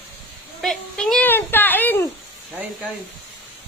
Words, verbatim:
Tingin, kain! Kain, kain.